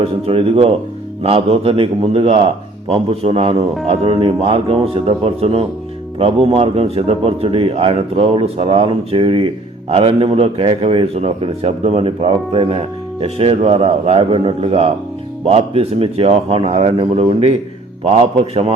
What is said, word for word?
ఇదిగో నా దూత నీకు ముందుగా పంపుచున్నాను, అతడు నీ మార్గం సిద్ధపరచును. ప్రభు మార్గం సిద్ధపరచుడి, ఆయన త్రోవలు సరళం చేయుడి, అరణ్యములో కేక వేయుచున్న ఒకరి శబ్దం అని ప్రవక్త అయిన యెషయా ద్వారా రాయబడినట్లుగా బాప్తిసమిచ్చే యోహాను అరణ్యములో ఉండి పాప క్షమా